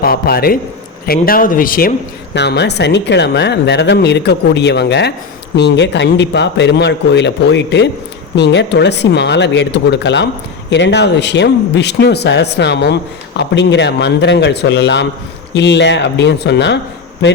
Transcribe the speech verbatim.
பார்ப்பார். ரெண்டாவது விஷயம், நாம் சனிக்கிழமை விரதம் இருக்கக்கூடியவங்க நீங்கள் கண்டிப்பாக பெருமாள் கோயிலை போயிட்டு நீங்கள் துளசி மாலை எடுத்து கொடுக்கலாம். இரண்டாவது விஷயம், விஷ்ணு சஹஸ்ரநாமம் அப்படிங்கிற மந்திரங்கள் சொல்லலாம். இல்லை அப்படின்னு சொன்னால்